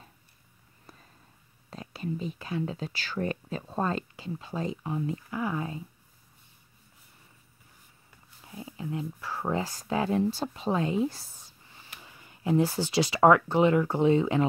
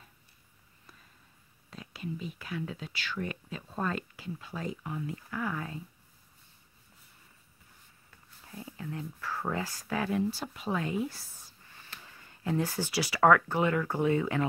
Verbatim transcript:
That can be kind of the trick that white can play on the eye. Okay, and then press that into place. And this is just art glitter glue and a